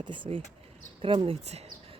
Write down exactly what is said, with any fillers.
свої крамниці.